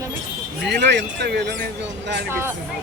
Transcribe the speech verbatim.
మీలో ఎంత విలనేది ఉందా అనిపిస్తుంది.